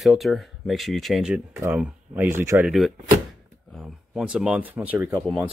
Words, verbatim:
filter, make sure you change it. Um, I usually try to do it um, once a month, once every couple months.